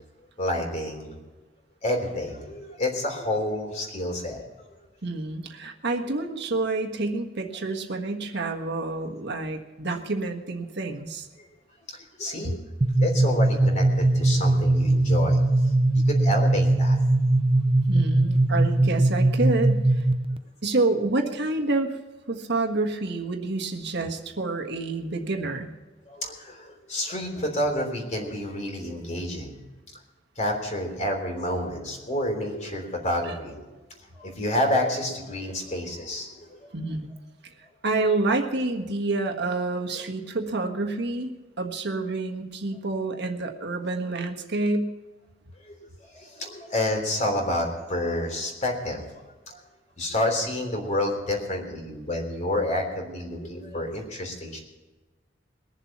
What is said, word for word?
lighting, editing. It's a whole skill set. Hmm. I do enjoy taking pictures when I travel, like documenting things. See, it's already connected to something you enjoy. You could elevate that. Hmm. I guess I could. So, what kind of photography would you suggest for a beginner? Street photography can be really engaging, capturing every moment, or nature photography. If you have access to green spaces, I like the idea of street photography, observing people and the urban landscape. it's all about perspective. You start seeing the world differently when you're actively looking for interesting.